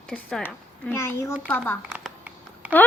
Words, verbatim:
됐어요. 응. 야, 이거 봐봐. 어?